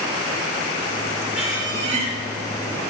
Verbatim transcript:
(no speech)